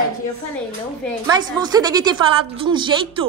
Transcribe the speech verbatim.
Eu falei, não vem. Mas você devia ter falado de um jeito